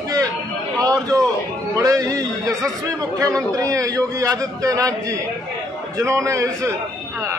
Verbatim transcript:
और जो बड़े ही यशस्वी मुख्यमंत्री हैं योगी आदित्यनाथ जी, जिन्होंने इस